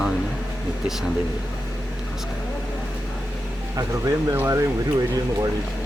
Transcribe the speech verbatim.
നിത്യശാന്തി നേരുന്നു. നമസ്കാരം. ആ കൃപയും ദേവാലയം ഒരു വരിയൊന്ന് പാടി.